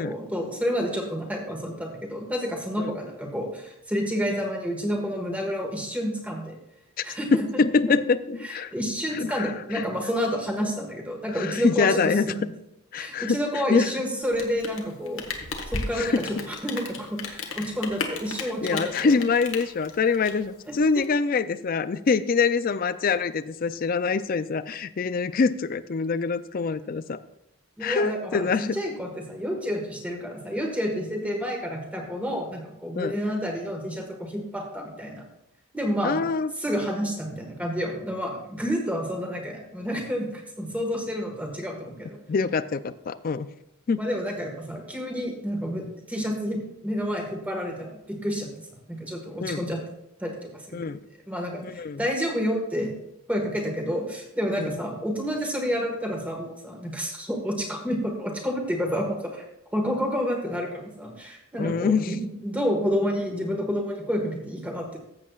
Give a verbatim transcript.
とそれまでちょっと仲良く遊んだんだけど、なぜかその子がなんかこうすれ違いざまにうちの子の胸ぐらを一瞬掴んで一瞬掴んでなんかまあその後話したんだけど、なんかうちの子はうちの子は一瞬それでなんかこうそこからなんかちょっとなんかこう落ち込んだって一瞬落ち込んだ。いや当たり前でしょ、当たり前でしょ。普通に考えてさ、ね、いきなりさ街歩いててさ知らない人にさいきなりグッとか言って胸ぐら掴まれたらさ。いやなんかちっちゃい子ってさよちよちしてるからさ、よちよちしてて前から来た子のなんかこう胸のあたりの T シャツをこう引っ張ったみたいな。でもまあすぐ話したみたいな感じよ。まあグーッとはそんななんか胸ぐら想像してるのとは違うと思うけど。よかったよかった。うん。まあでもなんかさ急になんか T シャツに目の前引っ張られたらびっくりしちゃってさ、なんかちょっと落ち込んじゃったりとかする。うん、まあなんか、うん、大丈夫よって声かけたけど、でもなんかさ大人でそれやられたらさもうさなんかさ落ち込む落ち込むっていうかさもうさコロコロコロコロってなるからさ、なんかこう、うん、どう子供に自分の子供に声かけていいかなって